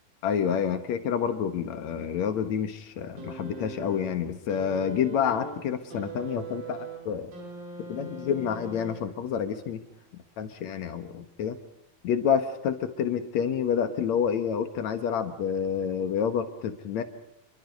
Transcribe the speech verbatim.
ايوه ايوه كده كده برضو ال- الرياضه دي مش ما حبيتهاش قوي يعني. بس آه، جيت بقى قعدت كده في سنه تانية وثالثه قعدت- كنت بادئ الجيم عادي يعني عشان احافظ على جسمي ما كانش يعني او كده. جيت بقى في ثالثه الترم التاني بدات اللي هو ايه، قلت انا عايز العب آه، رياضه في الماء.